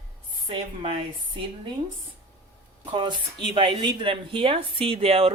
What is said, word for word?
save my seedlings, because if I leave them here, see, they are